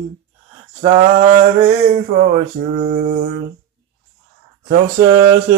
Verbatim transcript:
Starving for truth, so searching